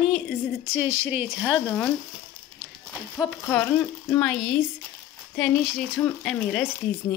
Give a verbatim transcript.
زدت شريت هادون بوب كورن مايس، تاني شريتهم اميرات ديزني.